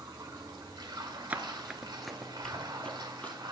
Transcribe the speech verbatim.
(no speech)